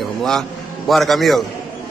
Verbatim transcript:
Vamos lá? Bora, Camilo.